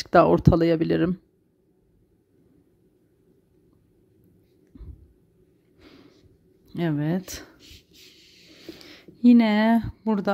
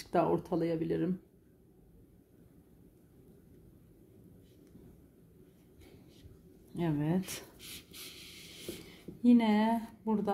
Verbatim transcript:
birazcık daha ortalayabilirim. Evet. Yine burada